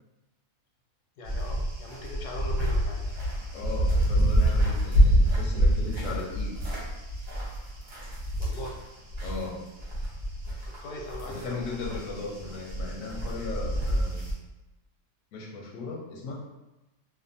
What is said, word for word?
يعني اه يعني ممكن يمشي على ارض الرجل كمان. اه برضه نعمل بحيث انك تمشي على الايد. والله اه كويس. انا بهتم جدا بالرياضات هناك مع انها قرية آه، مش مشهورة اسمها